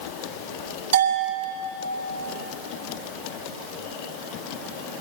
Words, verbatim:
(no speech)